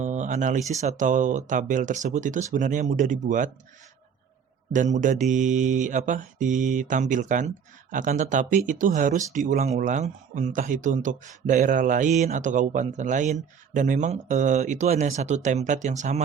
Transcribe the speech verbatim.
analisis atau tabel tersebut itu sebenarnya mudah dibuat dan mudah di apa ditampilkan, akan tetapi itu harus diulang-ulang, entah itu untuk daerah lain atau kabupaten lain, dan memang e, itu ada satu template yang sama